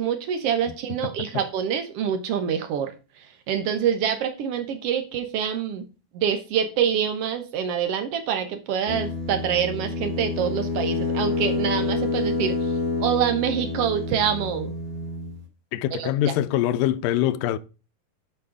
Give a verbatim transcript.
mucho y si hablas chino y japonés, mucho mejor. Entonces ya prácticamente quiere que sean de siete idiomas en adelante para que puedas atraer más gente de todos los países, aunque nada más sepas decir hola México, te amo. Y que te Pero cambies ya. el color del pelo cada